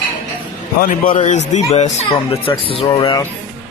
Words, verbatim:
Honey butter is the best from the Texas Roadhouse.